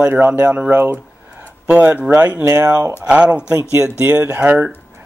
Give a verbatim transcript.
later on down the road. But right now, I don't think it did hurt